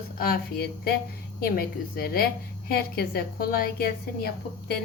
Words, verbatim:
Afiyetle yemek üzere. Herkese kolay gelsin. Yapıp deneyin.